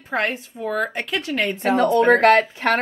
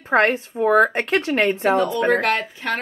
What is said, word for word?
price for a KitchenAid salad spinner. And the older guy at the counter